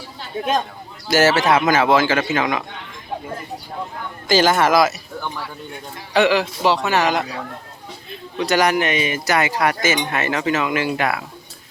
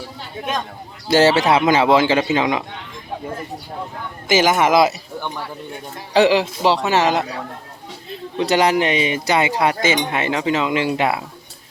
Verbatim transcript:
เดี๋ยวไปถามมหาบอลกันแล้วพี่น้องเนาะเตะละห้าร้อยเอามาตอนนี้เลยได้ไหมเออเออบอกเขาหนาแล้วคุณจรัญในจ่ายค่าเต้นให้เนาะพี่น้องหนึ่งด่าง